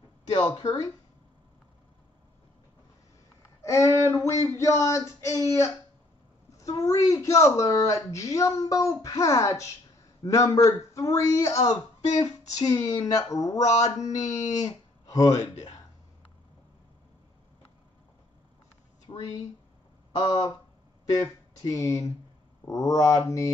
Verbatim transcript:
Dell Curry. And we've got a three-color jumbo patch, numbered three of fifteen, Rodney Hood. three of fifteen, Rodney